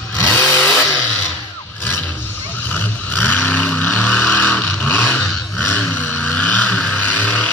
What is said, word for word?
(no speech)